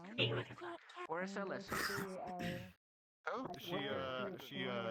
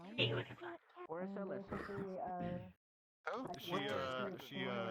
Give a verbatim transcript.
Where's Alyssa? Oh, is she uh, is she uh,